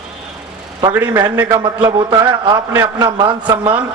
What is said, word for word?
पगड़ी पहनने का मतलब होता है आपने अपना मान सम्मान